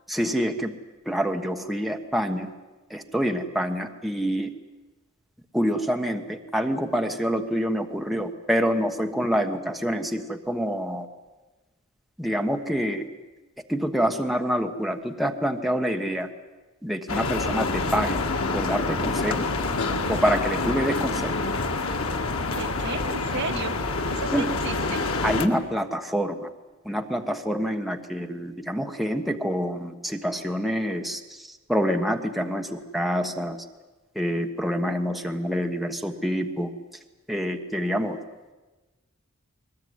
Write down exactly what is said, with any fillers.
Sí, sí, es que, claro, yo fui a España, estoy en España y curiosamente algo parecido a lo tuyo me ocurrió, pero no fue con la educación en sí, fue como, digamos que, es que tú te va a sonar una locura, tú te has planteado la idea de que una persona te pague por darte consejos o para que tú le des consejos. ¿En serio? Eso sí existe. Hay una plataforma, una plataforma en la que, digamos, gente con situaciones problemáticas, ¿no? En sus casas, eh, problemas emocionales de diverso tipo, eh, que, digamos,